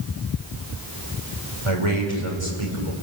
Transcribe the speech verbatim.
My rage is unspeakable.